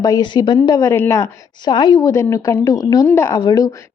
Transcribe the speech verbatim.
ಬಯಸಿ ಬಂದವರೆಲ್ಲ ಸಾಯುವುದನ್ನು ಕಂಡು ನೊಂದ ಅವಳು